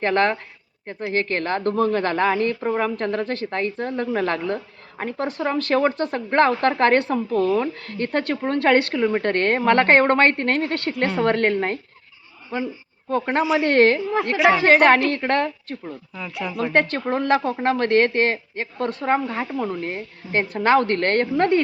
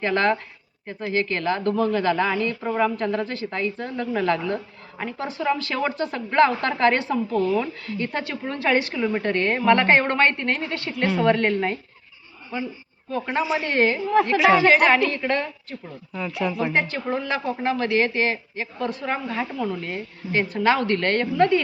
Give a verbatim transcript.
त्याला त्याचं हे केला, दुमंग झाला आणि प्रभू रामचंद्राचं सीताईचं लग्न लागलं. आणि परशुराम शेवटचं सगळं अवतार कार्य संपवून इथं चिपळूण चाळीस किलोमीटर आहे. मला काही एवढं माहिती नाही, मी काही शिकले सवरलेलं नाही, पण कोकणामध्ये इकडं खेड आणि इकडं चिपळूण. मग त्या चिपळूणला कोकणामध्ये ते एक परशुराम घाट म्हणून आहे, त्यांचं नाव दिलंय. एक नदी